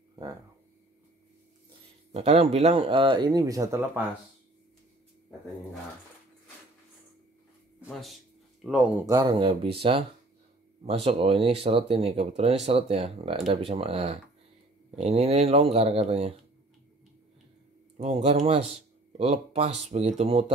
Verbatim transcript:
Nah, nah kadang bilang uh, ini bisa terlepas, katanya enggak. Mas, longgar nggak bisa masuk. Oh ini seret ini, kebetulan ini seret ya, nggak ada bisa. Nah, ini ini longgar katanya. Longgar mas, lepas begitu muter.